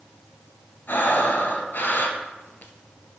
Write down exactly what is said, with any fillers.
(no speech)